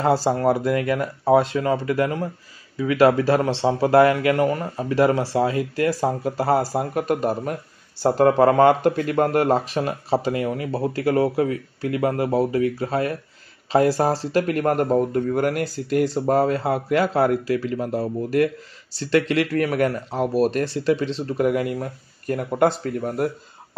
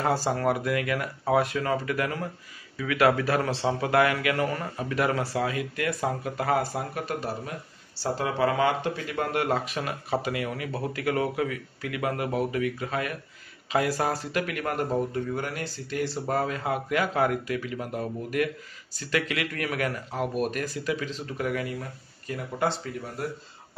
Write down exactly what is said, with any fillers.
හා සංවර්ධනය ගැන අවශ්‍ය වෙන අපිට දැනුම, විවිධ අභිධර්ම සම්ප්‍රදායන් ගැන ඕන, අභිධර්ම සාහිත්‍ය, සංකත හා අසංකත ධර්ම, සතර පරමාර්ථ පිළිබඳ ලක්ෂණ කතනය ඕනි, භෞතික ලෝක පිළිබඳ බෞද්ධ විග්‍රහය, කය සහ සිත පිළිබඳ බෞද්ධ විවරණය, සිතේ ස්වභාවය හා ක්‍රියාකාරීත්වය පිළිබඳ අවබෝධය, සිත කිලිටවීම ගැන අවබෝධය, සිත පිරිසුදු කර ගැනීම කියන කොටස් පිළිබඳ